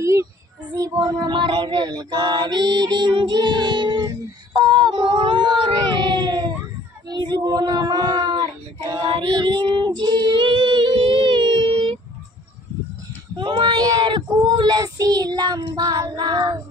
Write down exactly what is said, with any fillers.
জীবন আমার রেলগাড়ির ইঞ্জিন ও মনরে জীবন আমার রেলগাড়ির ইঞ্জিন মায়ের কুলে ছিলাম বালা